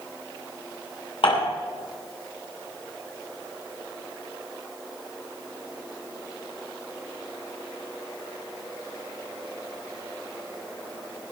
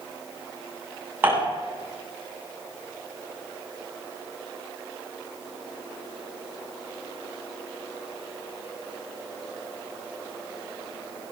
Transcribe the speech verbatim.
(no speech)